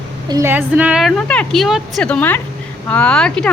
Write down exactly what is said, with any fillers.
লেজ নাড়ানোটা কি হচ্ছে তোমার? আ কি